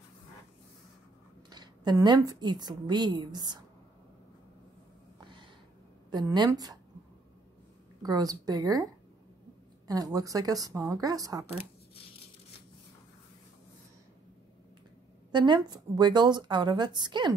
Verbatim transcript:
The nymph eats leaves. The nymph grows bigger, and it looks like a small grasshopper. The nymph wiggles out of its skin.